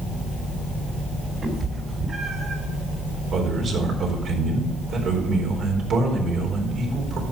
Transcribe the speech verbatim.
Others are of opinion that oatmeal and barley meal in equal proportion